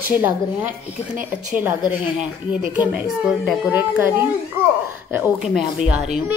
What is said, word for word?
अच्छे लग रहे हैं, कितने अच्छे लग रहे हैं। ये देखें मैं इसको डेकोरेट कर रही हूँ। ओके मैं अभी आ रही हूँ।